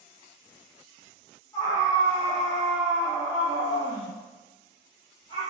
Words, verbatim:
(no speech)